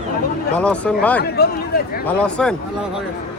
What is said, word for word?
ভালো আছেন ভাই? ভালো আছেন?